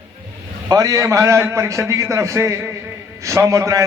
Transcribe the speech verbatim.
और ये महाराज परीक्षित जी की तरफ से सौ मुद्राएं